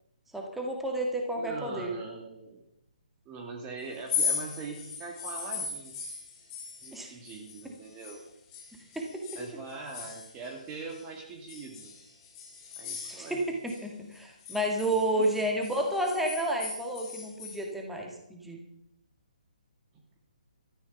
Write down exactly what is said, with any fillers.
Só porque eu vou poder ter qualquer Não, poder. não, não, mas aí, é, é- mas aí cai com Aladdin nos pedidos, entendeu? Aí você fala, ah, quero ter mais pedidos. Aí pode. Mas o gênio botou as regras lá, ele falou que não podia ter mais pedido.